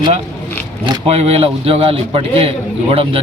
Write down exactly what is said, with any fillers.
ముప్పై వేల ఉద్యోగాలు ఇప్పటికే ఇవ్వడం జరిగింది.